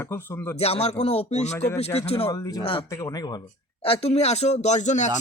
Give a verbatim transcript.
খুব সুন্দর, যে আমার কোনো অফিস কপিস কিছু না, তার থেকে অনেক ভালো। তুমি আসো দশ জন